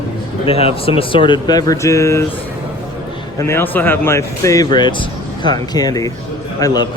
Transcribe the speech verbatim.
They have some assorted beverages, and they also have my favorite cotton candy. I love